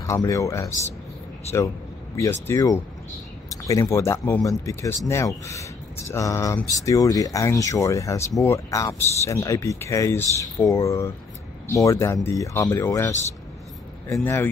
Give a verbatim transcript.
Harmony O S. So we are still waiting for that moment, because now um, still the Android has more apps and A P Ks for more than the Harmony O S, and now